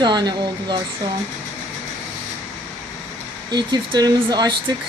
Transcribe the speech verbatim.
tane oldular şu an. İlk iftarımızı açtık.